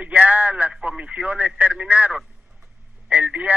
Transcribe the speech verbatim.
Ya las comisiones terminaron. El día